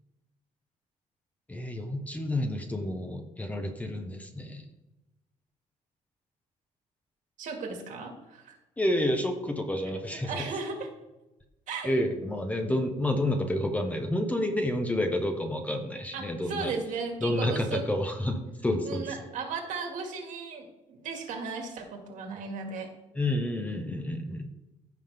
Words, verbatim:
えー、よんじゅう代の人もやられてるんですね。ショックですか？いやいやいや、ショックとかじゃなくてええ、まあね、どん、まあどんな方かわかんない。本当にね、よんじゅう代かどうかもわかんないしね、あ、そうどんな、ですね。どんな結構私、方かはそうそうんな、うそう。アバター越しにでしか話したことがないので。うんうんうんうんうんうん。